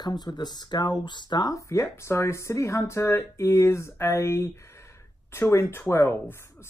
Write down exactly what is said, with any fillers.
comes with the skull staff. Yep, so City Hunter is a two in twelve.